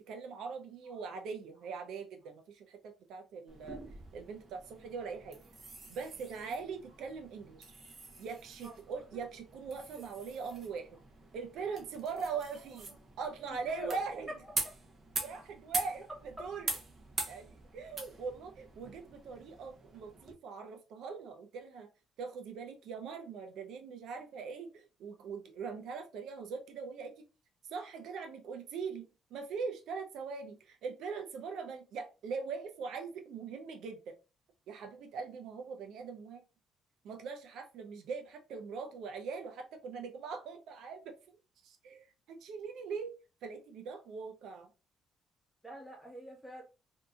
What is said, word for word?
تتكلم عربي وعاديه، هي عاديه جدا، مفيش الحته بتاعت البنت بتاعت الصبح دي ولا اي حاجه، بس تعالي تتكلم انجلش، يكش تقول يكش تكون واقفه مع ولي امر واحد، البيرنتس بره واقفين، اطلع عليه واحد واحد واقف بتقول يعني والله، وجيت بطريقه لطيفه عرفتها لها، قلت لها تاخدي بالك يا مرمر ده دين مش عارفه ايه، ورميتها لها في طريقه هزار كده، وهي قالت لي صح جدع انك قلتي لي، مفيش ثلاث ثواني البيرنتس بره بل... لا واقف وعايزك مهم جدا يا حبيبه قلبي، ما هو بني ادم واحد، ما طلعش حفله مش جايب حتى مراته وعياله، حتى كنا نجمعهم معاه، مفيش، هتشيليني ليه؟ فلقيت ان ده واقع. لا لا هي فعلا